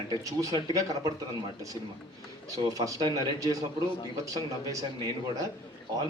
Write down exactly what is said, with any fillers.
అంటే చూసినట్టుగా కనపడుతుంది అనమాట cinema. So first time narrate చేసినప్పుడు బీభత్సంగా నవ్వేశాను నేను కూడా. ఆల్